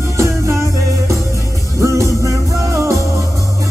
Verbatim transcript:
(no speech)